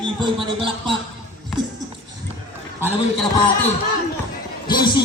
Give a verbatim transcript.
Iboy manibalakpak. Alam mo yung kalapati. J C.